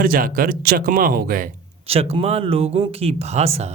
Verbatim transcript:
जाकर चकमा हो गए। चकमा लोगों की भाषा